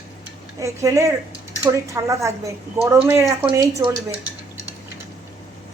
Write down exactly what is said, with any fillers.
এই খেলে শরীর ঠান্ডা থাকবে, গরমের এখন এই চলবে।